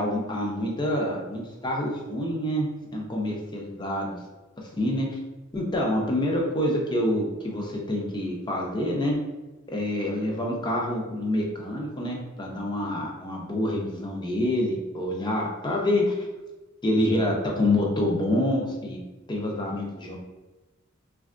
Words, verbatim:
Há muita, muitos carros ruins, né? Sendo comercializados assim, né? Então, a primeira coisa que, eu, que você tem que fazer, né? É levar um carro no mecânico, né? Para dar uma, uma boa revisão nele, olhar, para ver se ele já está com motor bom, se tem vazamento de óleo.